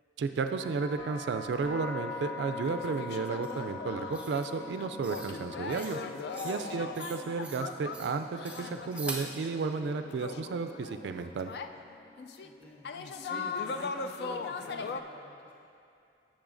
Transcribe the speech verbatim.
Chequear tus señales de cansancio regularmente ayuda a prevenir el agotamiento a largo plazo y no solo el cansancio diario. Y así detectas el desgaste antes de que se acumule y de igual manera cuidas tu salud física y mental. Ouais, une suite. Allez, je Suite, et va danse! voir le Oui, fort, danse ça avec va?